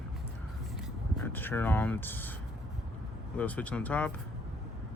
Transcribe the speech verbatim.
I have to turn it on. It's a little switch on the top.